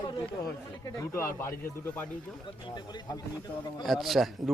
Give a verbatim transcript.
দুটো আর বাড়িতে দুটো পাঠিয়েছো। আচ্ছা।